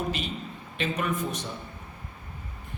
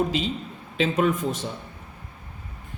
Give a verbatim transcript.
the temporal fossa.